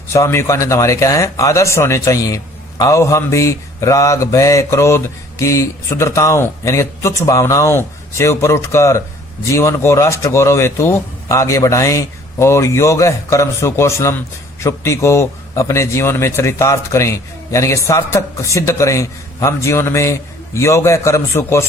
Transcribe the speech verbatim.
स्वामी विवेकानंद हमारे क्या है, आदर्श होने चाहिए। आओ हम भी राग, भय, क्रोध की शुद्रताओं यानी तुच्छ भावनाओं से ऊपर उठकर जीवन को राष्ट्र गौरव हेतु आगे बढ़ाएं और योग कर्म सुकौशलम शुक्ति को अपने जीवन में चरितार्थ करें, यानी कि सार्थक सिद्ध करें। हम जीवन में योग कर्म सुकौशल